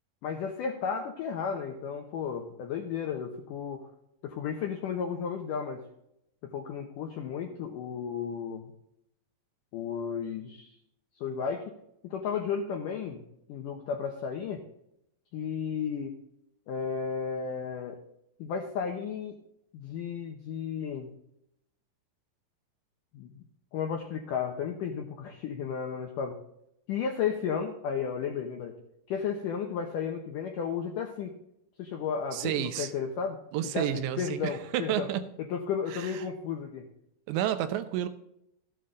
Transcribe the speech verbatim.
Mais de acertar do que errar, né? Então, pô, é doideira. Eu fico, eu fico bem feliz quando eu jogo os jogos dela, mas você falou que não curte muito o, os seus likes. Então, eu tava de olho também em um jogo que tá pra sair, que, é, que vai sair de, de. Como eu vou explicar? Até me perdi um pouco aqui na, nas palavras. Que ia sair esse ano. Aí, ó, lembrei, lembrei. Que ia sair esse ano, que vai sair ano que vem, né? Que é o G T A V. Você chegou a ver se não ficar Seis. interessado? O G T A seis, né? V, O cinco. perdão, perdão. Eu tô ficando, eu tô meio confuso aqui. Não, tá tranquilo.